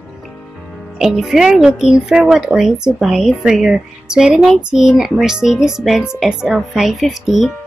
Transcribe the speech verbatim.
And if you are looking for what oil to buy for your twenty nineteen Mercedes-Benz S L five fifty,